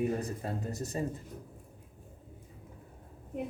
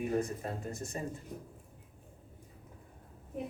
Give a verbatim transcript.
resultante en sesenta.